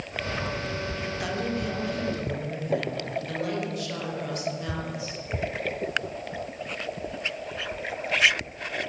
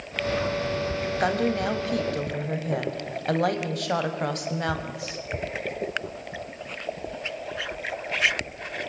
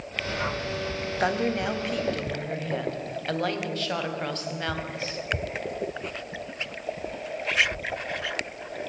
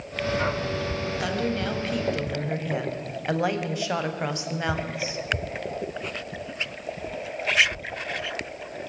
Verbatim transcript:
Thunder now peaked over her head, and lightning shot across the mountains.